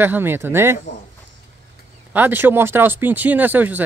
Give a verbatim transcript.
ferramenta, né? Ah, deixa eu mostrar os pintinhos, né, seu José?